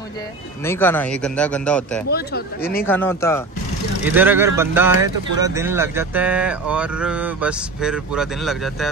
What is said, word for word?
मुझे नहीं खाना, ये गंदा गंदा होता है, बहुत होता है, ये नहीं खाना होता। इधर अगर बंदा है तो पूरा दिन लग जाता है और बस फिर पूरा दिन लग जाता है।